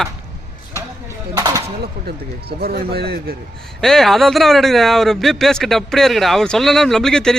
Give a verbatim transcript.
ஏய் அதால் தானே அவர் எடுக்கிறேன். அவர் அப்படியே பேஸ் கட்டு அப்படியே இருக்குடா. அவர் சொல்லலாம் நம்மளுக்கே தெரியும்.